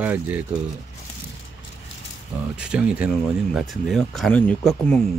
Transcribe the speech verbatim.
이제 그 어, 추정이 되는 원인 같은데요. 간은 육각구멍